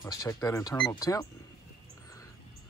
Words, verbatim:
Let's check that internal temp.